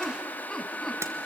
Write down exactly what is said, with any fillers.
(no speech)